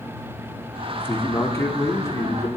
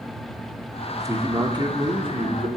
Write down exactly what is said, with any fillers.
Do you not get moved?